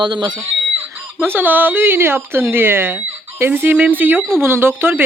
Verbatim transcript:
Ağladı Masal. Masal ağlıyor iğne yaptın diye. Emziği memziği yok mu bunun doktor bey?